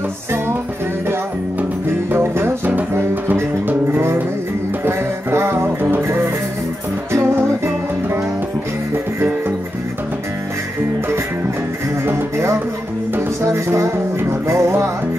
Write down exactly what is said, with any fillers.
song and I'll be your best friend. Worry and I'll worry, joy your mind. And I'll never be satisfied, I know I